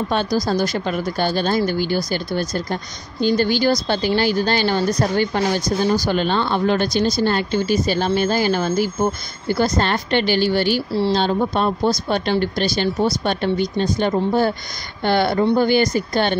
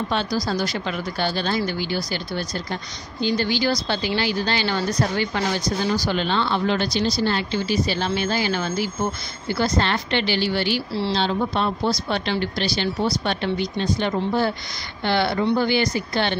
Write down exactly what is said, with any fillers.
பார்த்தும் சந்தோஷப்படுறதுக்காக தான் இந்த வீடியோஸ் எடுத்து வச்சுருக்கேன். இந்த வீடியோஸ் பார்த்திங்கன்னா இதுதான் என்னை வந்து சர்வை பண்ண வச்சதுன்னு சொல்லலாம். அவளோட சின்ன சின்ன ஆக்டிவிட்டீஸ் எல்லாமே தான் என்னை வந்து இப்போது பிகாஸ் ஆஃப்டர் டெலிவரி நான் ரொம்ப பா போஸ்ட்மார்ட்டம் டிப்ரெஷன் போஸ்ட்மார்ட்டம் வீக்னஸில் ரொம்ப ரொம்பவே சிக்காக இருந்தேன்.